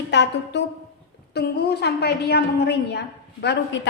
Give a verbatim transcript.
kita tutup, tunggu sampai dia mengering ya, baru kita